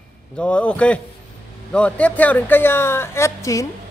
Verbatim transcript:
Rồi ok. Rồi tiếp theo đến cây uh, S chín.